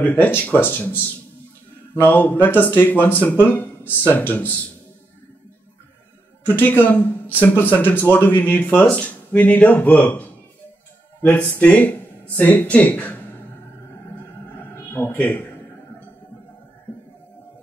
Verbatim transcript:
H questions. Now let us take one simple sentence. To take a simple sentence, what do we need first? We need a verb. Let's take, say take. Okay.